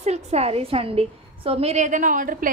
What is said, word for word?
Silk saris అండి. So మీరు ఏదైనా ఆర్డర్ ప్లేస్